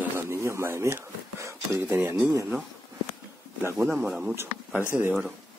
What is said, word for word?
Los niños, madre mía. Pues que tenían niños, ¿no? La cuna mola mucho. Parece de oro.